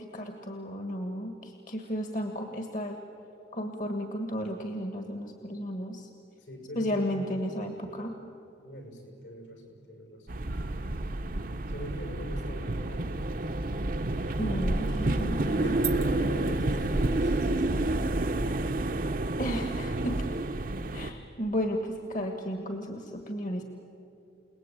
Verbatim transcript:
Ricardo, no, qué, qué feo estar, estar conforme con todo lo que dicen las demás personas, especialmente en esa época. Mm. Bueno, pues cada quien con sus opiniones.